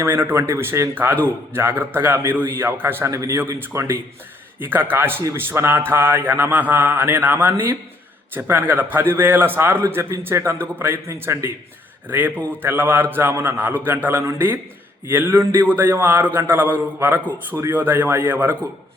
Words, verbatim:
మైనటువంటి విషయం కాదు. జాగ్రత్తగా మీరు ఈ అవకాశాన్ని వినియోగించుకోండి. ఇక కాశీ విశ్వనాథాయ నమః అనే నామాన్ని చెప్పాను కదా, పదివేల సార్లు జపించేటందుకు ప్రయత్నించండి. రేపు తెల్లవారుజామున నాలుగు గంటల నుండి ఎల్లుండి ఉదయం ఆరు గంటల వరకు సూర్యోదయం అయ్యే వరకు